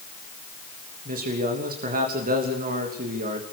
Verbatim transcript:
Mister Young was perhaps a dozen or two yards